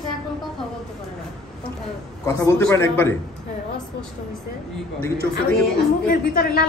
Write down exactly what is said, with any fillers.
এখন কথা বলতে পারে না, কথা কথা বলতে পারেন একবারে? হ্যাঁ, অস্পষ্ট হইছে। দেখি চোখে দেখি মুখের ভিতরে লাল